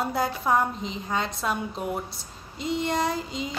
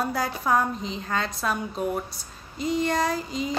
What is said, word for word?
On that farm he had some goats. E I E